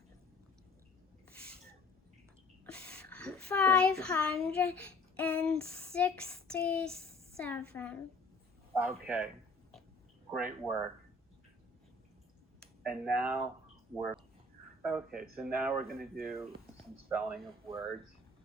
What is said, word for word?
five hundred sixty-seven. Okay, great work. And now we're, okay, so now we're going to do some spelling of words.